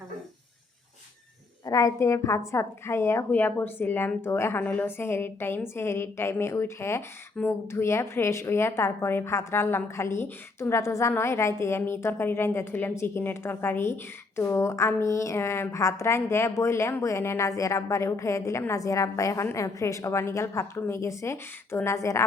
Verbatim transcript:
রাইতে ভাত সাত খাইয়ে হুইয়া পড়ছিলাম। তো এখন হলো সেহেরির টাইম। সেহেরির টাইমে উঠে মুখ ধুইয়া ফ্রেশ হইয়া তারপরে ভাত রান্নলাম খালি। তোমরা তো জানোই রাইতে আমি তরকারি রান্ধা থুইলাম চিকেনের তরকারি। তো আমি ভাত রান্ধে বইলাম, বই এনে নাজিয়ার আব্বারে উঠাইয়া দিলাম। নাজিয়ার আব্বা এখন ফ্রেশ হবার নিগাল বাথরুমে গেছে। তো নাজিয়ার